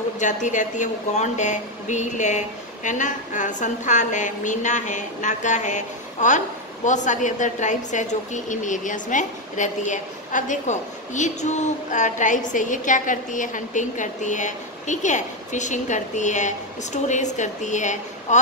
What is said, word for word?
जाति रहती है वो गोंड है, भील है, है ना, संथाल है, मीना है, नागा है और बहुत सारी अदर ट्राइब्स है जो कि इन एरियाज़ में रहती है। अब देखो ये जो ट्राइब्स है ये क्या करती है, हंटिंग करती है, ठीक है, फिशिंग करती है, स्टोरेज करती है और